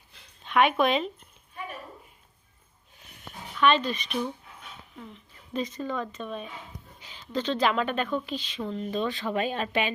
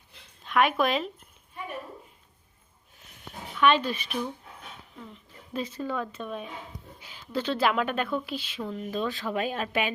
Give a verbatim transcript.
Hi, Koel. Hello. Hi, Dushtu. দুষ্টু লজ্জা পায়। দুষ্টু জামাটা দেখো কি সুন্দর সবাই, আর প্যান্ট